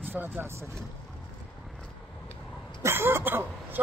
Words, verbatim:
It's fantastic.